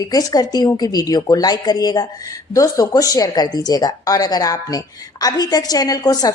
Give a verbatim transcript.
request करती हूँ कि वीडियो को लाइक करिएगा, दोस्तों को शेयर कर दीजिएगा और अगर आपने अभी तक चैनल को सब्सक्राइब